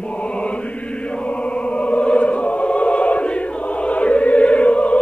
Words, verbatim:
Maria.